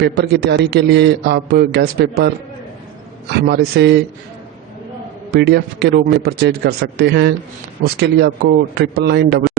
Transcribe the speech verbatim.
Paper की तैयारी के लिए आप गैस पेपर हमारे से पीडीएफ के रूप में परचेज कर सकते हैं। उसके लिए आपको ट्रिपल नाइन डबल